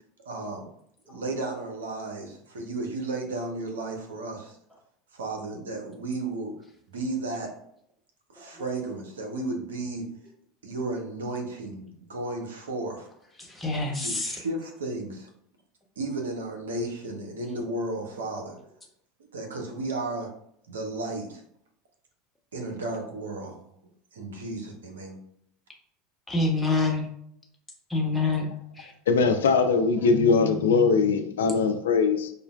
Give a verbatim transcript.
uh, lay down our lives for you as you lay down your life for us, Father, that we will be that fragrance, that we would be your anointing going forth. Yes. To shift things, even in our nation and in the world, Father, that because we are the light in a dark world. In Jesus' name, amen. Amen. Amen. Father, we give you all the glory, honor, and praise